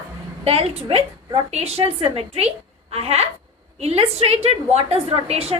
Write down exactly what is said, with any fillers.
dealt with rotational symmetry. I have illustrated what is rotational